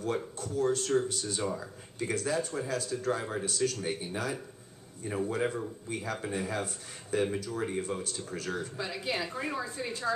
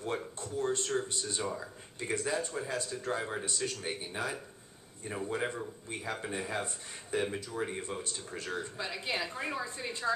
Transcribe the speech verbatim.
what core services are, because that's what has to drive our decision making, not, you know, whatever we happen to have the majority of votes to preserve. But again, according to our city charter,